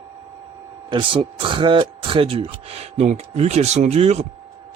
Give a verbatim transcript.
elles sont très très dures. Donc vu qu'elles sont dures,